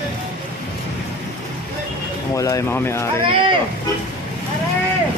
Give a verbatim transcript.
Wala yung mga may-ari nito.